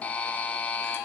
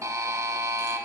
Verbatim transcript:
(no speech)